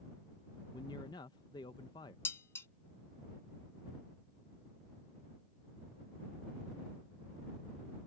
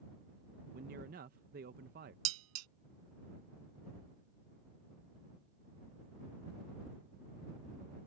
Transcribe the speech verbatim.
When near enough, they open fire.